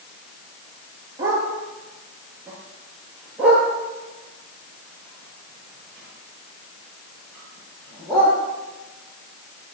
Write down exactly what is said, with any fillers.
(no speech)